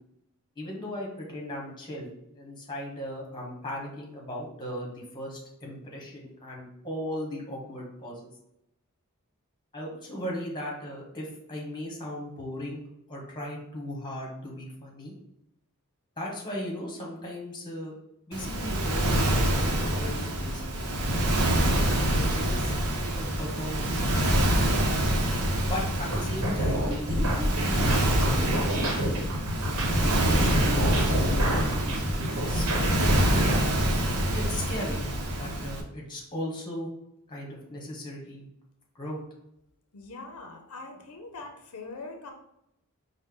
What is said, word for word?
Even though I pretend I'm chill, inside uh, I'm panicking about uh, the first impression and all the awkward pauses. I also worry that uh, if I may sound boring or try too hard to be funny, that's why, you know, sometimes uh, basically nobody likes the first place. They just uh, perform something. But at the same time, because it's scary, but uh, it's also kind of necessary growth. Yeah, I think that fear